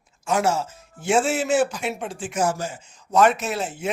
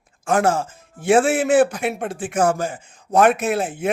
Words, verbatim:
ஆனால் எதையுமே பயன்படுத்திக்காம வாழ்க்கையில்